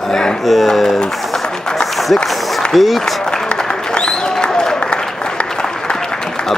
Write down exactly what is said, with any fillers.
and is six feet,